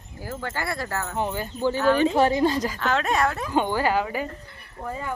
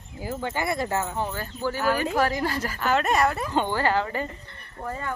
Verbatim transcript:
એવું બટાકા કઢાવા હવે બોલી બોલી ફરી ના જતા આવડે આવડે હવે આવડે ઓય